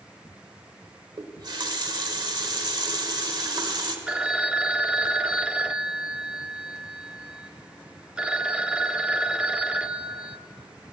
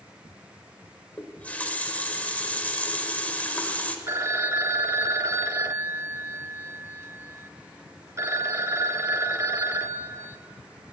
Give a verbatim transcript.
(no speech)